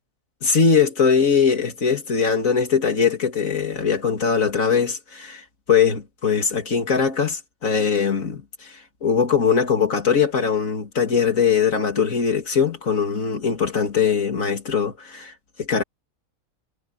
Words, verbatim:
Sí, estoy, estoy estudiando en este taller que te había contado la otra vez. Pues, pues aquí en Caracas em, hubo como una convocatoria para un taller de dramaturgia y dirección con un importante maestro